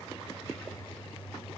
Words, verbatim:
(no speech)